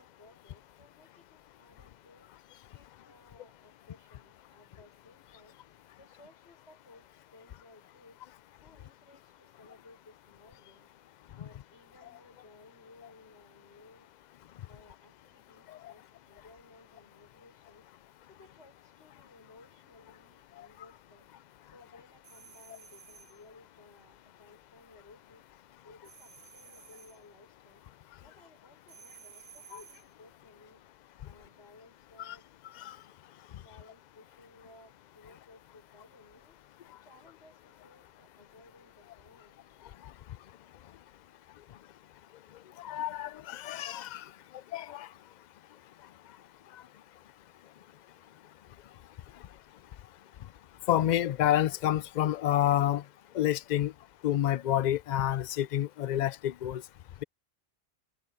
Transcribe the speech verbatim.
Okay, so maybe this is fine. Just keep uh, on pushing. At the same time, resources that constraints are good. If you encourage to celebrate the small wins or even to join you in uh, new uh, activities as enjoyment and motivation, so that helps to emotionally invested. Uh, when a combine, they can really tra- transform your routine into sustainable uh, lifestyle. But I also wonder, so how do you personally uh, balance uh, balance pushing uh, yourself without any the challenges without uh, avoiding the burnout? For me, balance comes from uh, listening to my body and setting realistic goals.